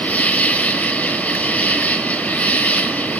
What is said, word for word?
(no speech)